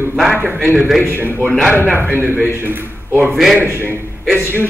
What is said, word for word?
Lack of innovation, or not enough innovation, or vanishing, it's usually